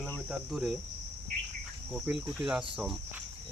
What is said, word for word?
Kilometre দূরে কপিলকুটির আশ্রম।